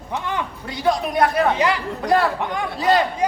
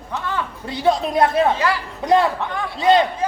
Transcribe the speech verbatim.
Ha, ridha dunia akhirat. Ya, benar. Ha, ya.